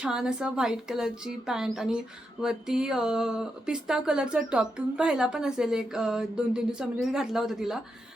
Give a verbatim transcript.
छान असं व्हाईट कलरची पॅन्ट आणि वरती पिस्ता कलरचा टॉप. तुम्ही पाहिला पण असेल एक दोन तीन दिवसामध्ये मी घातला होता तिला.